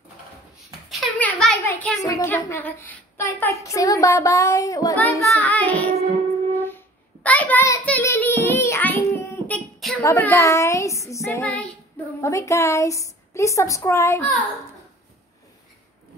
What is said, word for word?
Camera, bye bye, camera, bye camera. Bye bye, camera. Say bye bye. What bye bye. Bye bye, Lily. I'm the camera. Bye bye, guys. Bye bye. Bye bye, guys. Please subscribe. Oh.